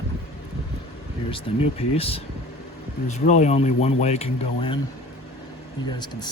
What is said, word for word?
Here's the new piece. There's really only one way it can go in. You guys can